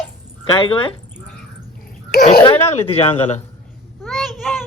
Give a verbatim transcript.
काय ग बाय? हे काय लागले तिच्या अंगाला?